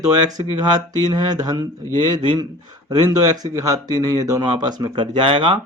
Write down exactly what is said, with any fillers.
दो एक्स की घात तीन है, धन ये ऋण ऋण दो एक्स की घात तीन है, ये दोनों आपस में कट जाएगा।